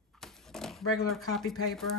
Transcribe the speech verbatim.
regular copy paper.